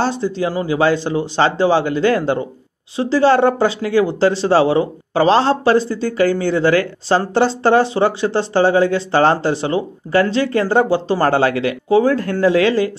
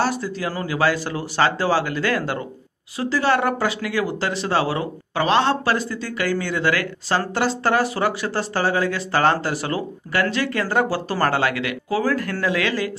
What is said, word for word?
ಆ ಸ್ಥಿತಿಯನ್ನು ನಿಭಾಯಿಸಲು ಸಾಧ್ಯವಾಗಲಿದೆ ಎಂದರು. ಸುದ್ದಿಗಾರರ ಪ್ರಶ್ನೆಗೆ ಉತ್ತರಿಸಿದ ಅವರು, ಪ್ರವಾಹ ಪರಿಸ್ಥಿತಿ ಕೈಮೀರಿದರೆ ಸಂತ್ರಸ್ತರ ಸುರಕ್ಷಿತ ಸ್ಥಳಗಳಿಗೆ ಸ್ಥಳಾಂತರಿಸಲು ಗಂಜಿ ಕೇಂದ್ರ ಗೊತ್ತು ಮಾಡಲಾಗಿದೆ. ಕೋವಿಡ್ ಹಿನ್ನೆಲೆಯಲ್ಲಿ